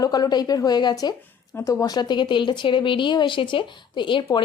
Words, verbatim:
কালো কালো টাইপের হয়ে গেছে, তো মশলা থেকে তেলটা ছেড়ে বেরিয়েও এসেছে। তো এরপরে